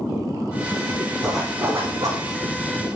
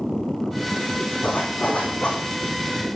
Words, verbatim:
(no speech)